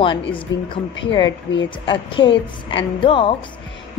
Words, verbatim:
one is being compared with uh, cats and dogs,